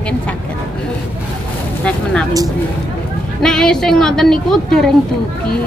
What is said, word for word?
Kan saged. Nek menawi. Nek sing ngoten niku dereng dugi.